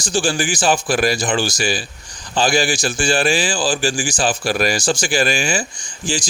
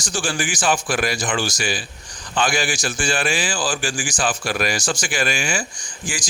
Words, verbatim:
से तो गंदगी साफ़ कर रहे हैं झाड़ू से, आगे आगे चलते जा रहे हैं और गंदगी साफ़ कर रहे हैं। सबसे कह रहे हैं ये चीज़